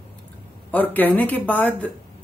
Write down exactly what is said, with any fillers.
और कहने के बाद